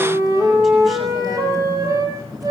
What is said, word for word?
(no speech)